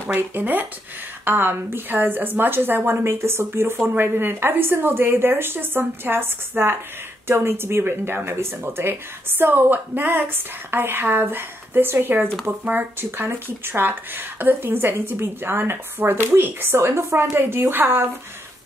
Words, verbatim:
right in it. Um, because as much as I want to make this look beautiful and write in it every single day, there's just some tasks that don't need to be written down every single day. So next I have this right here as a bookmark to kind of keep track of the things that need to be done for the week. So in the front I do have